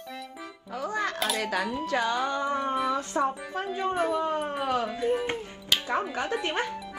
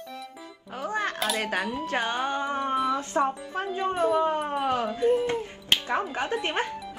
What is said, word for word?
好啦，我哋等咗十分鐘啦喎，搞唔搞得掂啊？